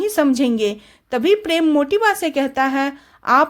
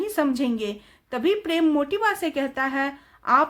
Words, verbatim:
समझेंगे। तभी प्रेम मोटी बात से कहता है, आप